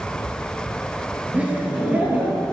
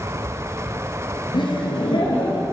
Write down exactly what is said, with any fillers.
(no speech)